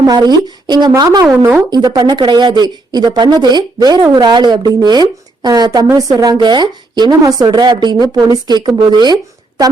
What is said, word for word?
மாதிரி எங்க மாமா ஒன்னும் இத பண்ண கிடையாது, இத பண்ணது வேற ஒரு ஆளு அப்படின்னு தமிழ் சொல்றாங்க. என்னமா சொல்ற அப்படின்னு போலீஸ் கேட்கும் போது